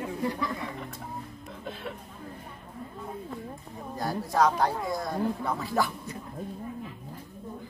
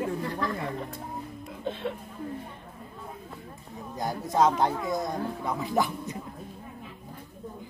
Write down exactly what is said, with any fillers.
Vậy sao tay cái đầu mình đông.